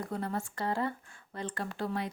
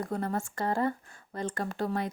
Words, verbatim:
ಎಲ್ಲರಿಗೂ ನಮಸ್ಕಾರ. Welcome to my